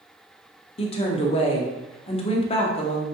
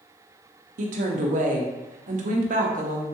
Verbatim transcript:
He turned away and went back along